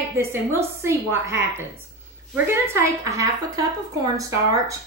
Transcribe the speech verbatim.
This and we'll see what happens. We're going to take a half a cup of cornstarch